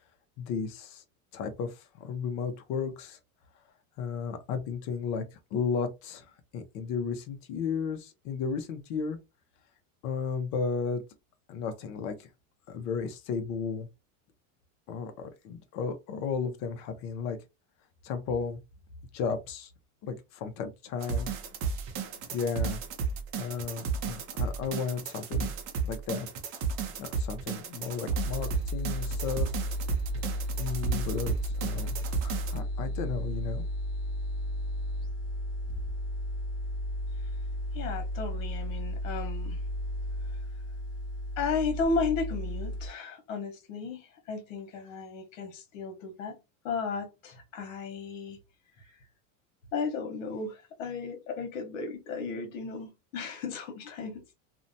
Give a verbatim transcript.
this type of remote works. Uh, I've been doing like a lot in, in the recent years, in the recent year, uh, but nothing like a very stable, or, or, or or all of them have been like temporal jobs, like from time to time. Yeah, uh, I, I want something like that, uh, something more like marketing stuff. Mm, but uh, I, I don't know, you know. Yeah, totally. I mean, um, I don't mind the commute, honestly. I think I can still do that, but I I don't know. I I get very tired, you know, sometimes.